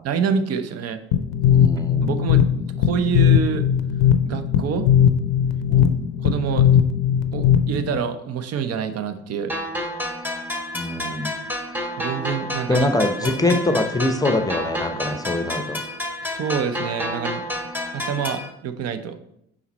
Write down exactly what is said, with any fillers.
ダイナミックですよね。僕もこういう学校、子供を入れたら面白いんじゃないかなっていう。でなんか受験とか厳しそうだけどね、なんかね、そういうのあると。そうですね、なんか頭良くないと。